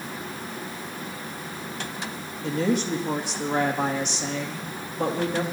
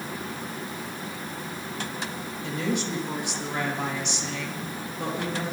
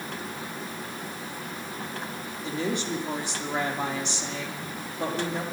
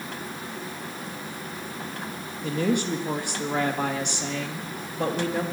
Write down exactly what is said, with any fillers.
The news reports the rabbi as saying, but we don't